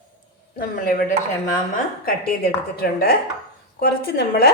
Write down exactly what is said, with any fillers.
നമ്മളിവിടെ ഷമാമ കട്ട് ചെയ്തെടുത്തിട്ടുണ്ട്. കുറച്ച് നമ്മൾ